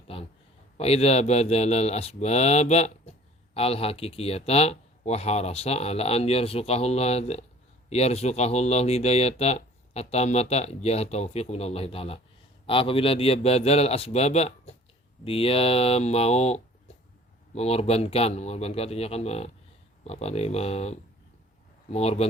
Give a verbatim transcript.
Fa idza badalal asbab al hakikiyata wa harasa ala an yarzuqahullah yarzuqahullah hidayata atamata jah taufiq minallahi taala. Apabila dia badalal asbab, dia mau mengorbankan, mengorbankan artinya kan apa nih mengorbankan